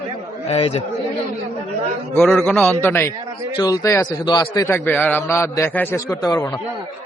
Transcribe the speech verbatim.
এই যে গরুর কোনো অন্ত নাই, চলতেই আছে, শুধু আসতেই থাকবে, আর আমরা দেখায় শেষ করতে পারবো না।